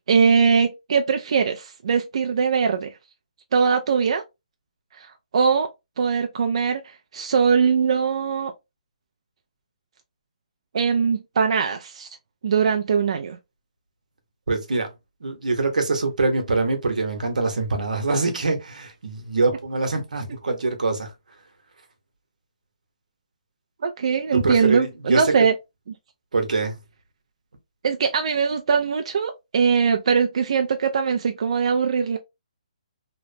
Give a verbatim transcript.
Eh, ¿qué prefieres? ¿Vestir de verde toda tu vida o poder comer solo empanadas durante un año? Pues mira, yo creo que este es un premio para mí porque me encantan las empanadas, así que yo pongo las empanadas en cualquier cosa. Ok, ¿Tú entiendo. preferirías? Yo No sé que... sé, ¿Por qué? es que a mí me gustan mucho, eh, pero es que siento que también soy como de aburrirla.